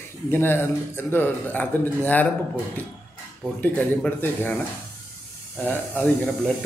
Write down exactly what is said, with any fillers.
ഇങ്ങനെ എന്തോ അതിൻ്റെ ഞരമ്പ് പൊട്ടി പൊട്ടി കഴിയുമ്പോഴത്തേക്കാണ് അതിങ്ങനെ ബ്ലഡ്